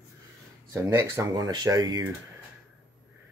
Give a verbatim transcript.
So next I'm going to show you